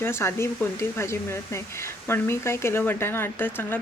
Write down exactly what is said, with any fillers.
किंवा साधी कोणतीच भाजी मिळत नाही. म्हणून मी काय केलं, वाटाणा आठ तास चांगला